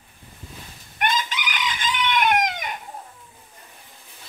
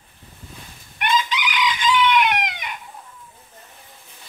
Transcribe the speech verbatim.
(no speech)